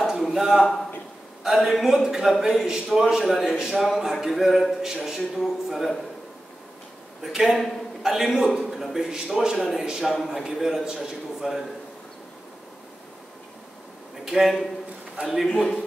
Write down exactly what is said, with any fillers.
תלונה אלימות כלפי אשתו של הנאשם הגברת שאשטו פררה. וכן, אלימות כלפי אשתו של הנאשם הגברת שאשטו פררה. וכן, אלימות